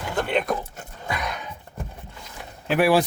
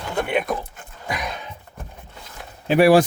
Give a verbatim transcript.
the vehicle. Anybody wants